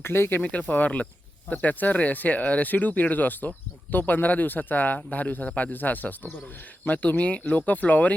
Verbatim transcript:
कुठलंही केमिकल फवारलं तर त्याचा रेसे रेसिड्यू पिरियड जो असतो तो पंधरा दिवसाचा, दहा दिवसाचा, पाच दिवसाचा असा असतो. मग तुम्ही लोक फ्लॉवरिंग